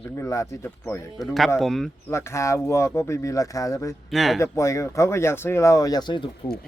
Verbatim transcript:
ถึงเวลาที่จะปล่อยก็ดูว่าราคาวัวก็ไม่มีราคาใช่ไหมเขาจะปล่อยเขาก็อยากซื้อเราอยากซื้อถูก